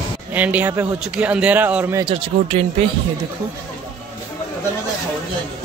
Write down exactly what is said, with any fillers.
And यहाँ पे हो चुकी है अंधेरा और मैं चढ़ चुका हूँ ट्रेन पे। ये देखो